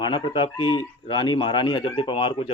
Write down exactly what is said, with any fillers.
महाराणा प्रताप की रानी महारानी अजबदे परमार को